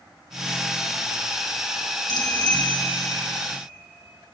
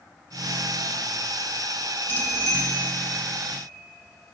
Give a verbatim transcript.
(no speech)